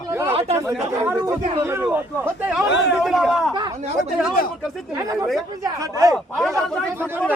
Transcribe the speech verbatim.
ಮತ್ತೆ ಯಾವ